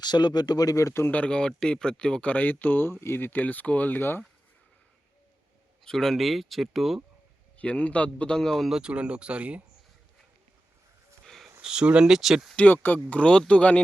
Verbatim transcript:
లక్షలు పెట్టుబడి పెడుతుంటారు కాబట్టి ప్రతి ఒక్క రైతు ఇది తెలుసుకోవాలిగా. చూడండి చెట్టు ఎంత అద్భుతంగా ఉందో చూడండి ఒకసారి. చూడండి చెట్టు యొక్క గ్రోత్ కానీ